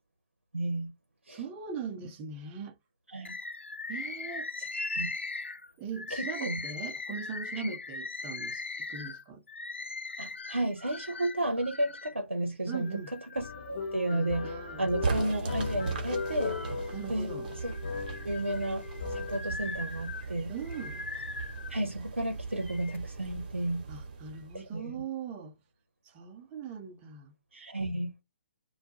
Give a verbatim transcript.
ええ。そうなんですね。はい。ええ。うん。え、調べ結構てここみさんも調べて行ったんです行くんですか？あ、はい、最初ほんとはアメリカ行きたかったんですけど、その物うんうん。価高すぎるっていうので、あの、東南アジアに変えて、なるほで、ど。すご有名なサポートセンターがあってうん。はい、そこから来てる子がたくさんいてっあ、なるほていう。ど。そうなんだ。はい。